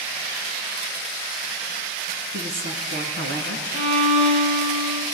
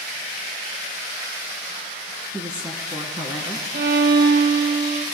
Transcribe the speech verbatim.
Give yourself four, however.